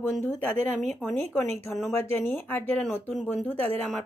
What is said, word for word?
বন্ধু তাদের আমি অনেক অনেক ধন্যবাদ জানিয়ে, আর যারা নতুন বন্ধু তাদের আমার